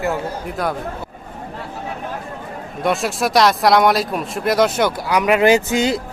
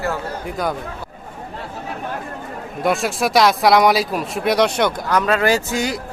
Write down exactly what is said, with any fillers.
দিতে হবে। দর্শক শ্রোতা আসসালামু আলাইকুম। সুপ্রিয় দর্শক, আমরা রয়েছি